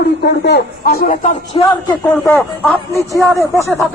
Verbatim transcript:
করবো আসলে তার চেয়ারকে করবো। আপনি চেয়ারে বসে থাকা